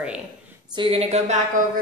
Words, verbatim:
So you're going to go back over